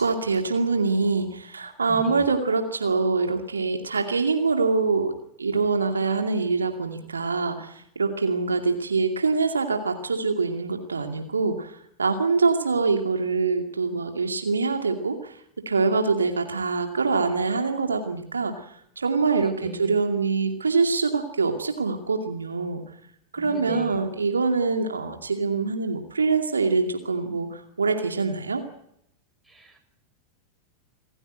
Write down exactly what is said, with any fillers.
것 같아요 충분히. 아무래도 그렇죠. 이렇게 자기 힘으로 이루어 나가야 하는 일이다 보니까 이렇게 뭔가 내 뒤에 큰 회사가 받쳐주고 있는 것도 아니고 나 혼자서 이거를 또 막 열심히 해야 되고 그 결과도 내가 다 끌어안아야 하는 거다 보니까 정말 이렇게 두려움이 크실 수밖에 없을 것 같거든요. 네네. 그러면 이거는 어 지금 하는 뭐 프리랜서 일은 쪼끔 뭐 오래되셨나요?